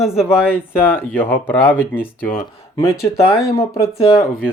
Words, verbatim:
називається його праведністю. Ми читаємо про це у